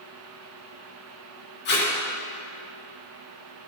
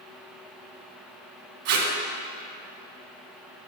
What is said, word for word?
(no speech)